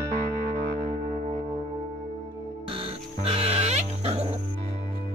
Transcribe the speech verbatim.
(no speech)